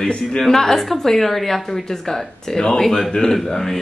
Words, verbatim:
You see them? Not us complaining already after we just got to Italy. No, but dude, I mean.